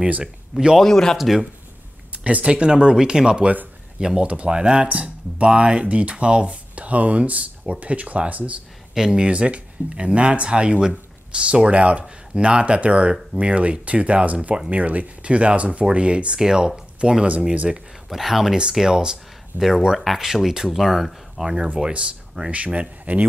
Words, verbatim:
music. All you would have to do is take the number we came up with, you multiply that by the twelve tones or pitch classes in music, and that's how you would sort out, not that there are merely two thousand, merely two thousand forty-eight scale formulas in music, but how many scales there were actually to learn on your voice or instrument. And you